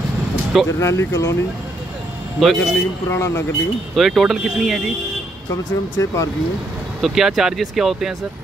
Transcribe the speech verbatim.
तो जरनैली कॉलोनी तो नगर निगम, पुराना नगर निगम। तो ये टोटल कितनी है जी? कम से कम छः पार्किंग है। तो क्या चार्जेस क्या होते हैं सर?